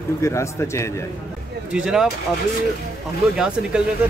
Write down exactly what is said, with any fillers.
क्योंकि रास्ता चेंज है। जी जनाब, अब हम लोग यहाँ से निकल रहे थे